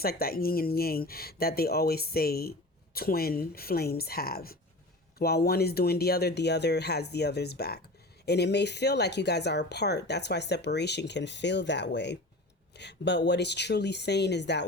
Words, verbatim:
It's like that yin and yang that they always say twin flames have. While one is doing the other, the other has the other's back. And it may feel like you guys are apart. That's why separation can feel that way. But what it's truly saying is that